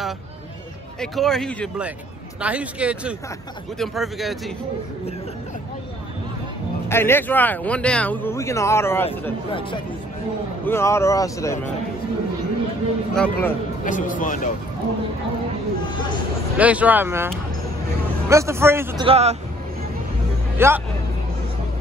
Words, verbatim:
Uh, hey, Corey, he was just black. Nah, he was scared too, with them perfect ass teeth. Hey, next ride, one down. We we getting on auto rides today. We gonna auto rides today, man. Stop playing. That shit was fun though. Next ride, man. Mister Freeze with the guy. Yup.